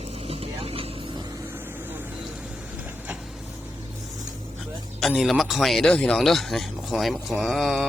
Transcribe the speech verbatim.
อันนี้เรามักหอยเด้อพี่น้องเด้อนี่มักหอยมักหอย